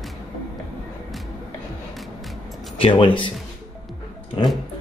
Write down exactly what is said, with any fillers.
Queda buenísimo. ¿Eh?